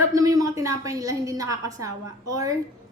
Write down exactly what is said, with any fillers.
Sarap naman yung mga tinapay nila, hindi nakakasawa. Or